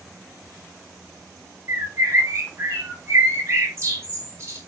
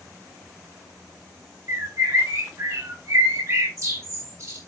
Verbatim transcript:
(no speech)